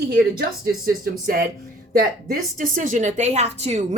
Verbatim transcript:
here, the justice system said that this decision that they have to